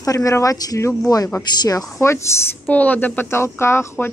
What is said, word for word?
формировать любой вообще, хоть с пола до потолка, хоть